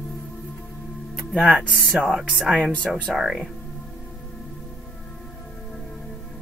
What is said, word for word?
That sucks. I am so sorry.